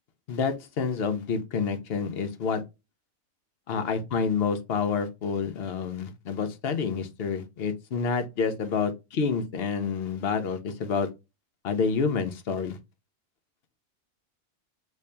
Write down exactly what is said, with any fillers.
That sense of deep connection is what uh, I find most powerful um, about studying history. It's not just about kings and battles, it's about uh, the human story.